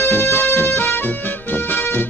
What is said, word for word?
(no speech)